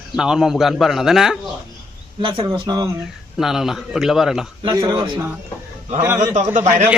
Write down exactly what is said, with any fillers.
না আমার মামু গান পারে না তাই না লাচের বস না মামু না না না ওগুলা পারে না লাচের বস না